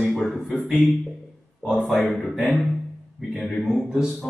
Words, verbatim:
equal to fifty or five into ten. We can remove this from